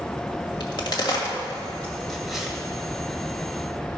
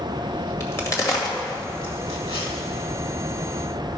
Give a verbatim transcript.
(no speech)